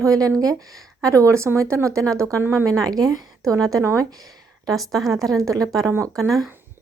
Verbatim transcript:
ᱦᱩᱭ ᱞᱮᱱ ᱜᱮ ᱟᱨ ᱨᱩᱣᱟᱹᱲ ᱥᱚᱢᱚᱭ ᱛᱚ ᱱᱚᱛᱮᱱᱟᱜ ᱫᱚᱠᱟᱱ ᱢᱟ ᱢᱮᱱᱟᱜ ᱜᱮ ᱛᱚ ᱚᱱᱟᱛᱮ ᱱᱚᱜᱼᱚᱭ ᱨᱟᱥᱛᱟ ᱦᱟᱱᱟ ᱫᱷᱟᱨᱮ ᱱᱤᱛᱚᱜ ᱞᱮ ᱯᱟᱨᱚᱢᱚᱜ ᱠᱟᱱᱟ